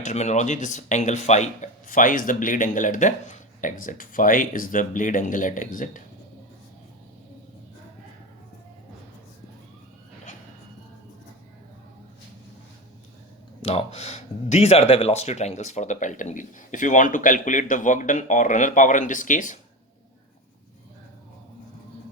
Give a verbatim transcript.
terminology, this angle phi, phi is the blade angle at the exit. Phi is the blade angle at exit. Now, these are the velocity triangles for the Pelton wheel. If you want to calculate the work done or runner power in this case,